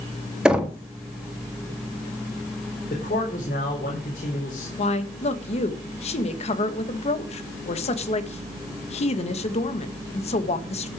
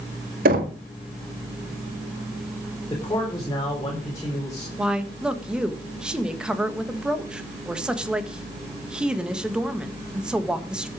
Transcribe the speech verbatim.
The court was now one continuous... Why, look, you. She may cover it with a brooch, or such like heathenish adornment, and so walk the street.